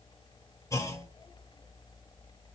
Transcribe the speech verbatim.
(no speech)